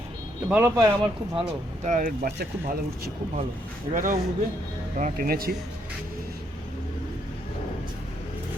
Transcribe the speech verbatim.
ভালো পায় আমার, খুব ভালো, তার বাচ্চা খুব ভালো উঠছে, খুব ভালো। এবারেও উঠবে, টেনেছি।